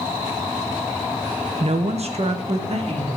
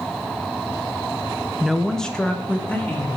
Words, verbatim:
No one struck with pain.